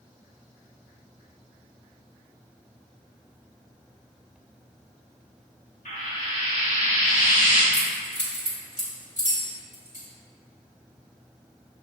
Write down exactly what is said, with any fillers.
(no speech)